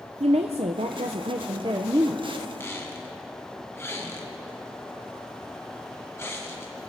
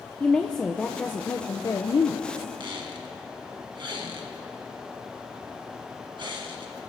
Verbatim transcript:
You may say that doesn't make them very numerous.